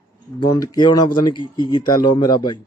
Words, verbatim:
ਬੁੰਦ ਕੇ ਉਹਨਾਂ ਪਤਾ ਨਹੀਂ ਕੀ ਕੀ ਕੀਤਾ। ਲਓ ਮੇਰਾ ਬਾਈ